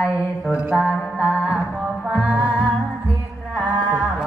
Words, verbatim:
สุดสายตาขอฟ้าที่ครา